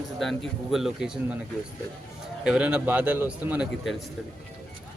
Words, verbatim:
దానికి Google location మనకి వస్తుంది. ఎవరైనా బాధలు వస్తే మనకి తెలుస్తుంది.